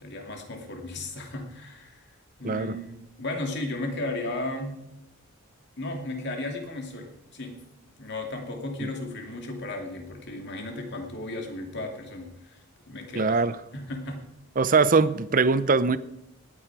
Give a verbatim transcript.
sería más conformista. Claro. Bueno, sí, yo me quedaría, no, me quedaría así como estoy, sí. No, tampoco quiero sufrir mucho para alguien, porque imagínate cuánto voy a sufrir para persona. Me quedo. Claro. O sea, son preguntas muy